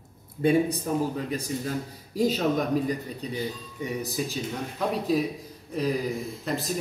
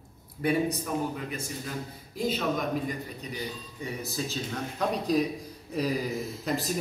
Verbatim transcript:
Benim İstanbul bölgesinden inşallah milletvekili e, seçilmem. Tabii ki e, temsil